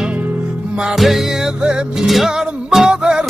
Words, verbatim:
Mareé de mi alma de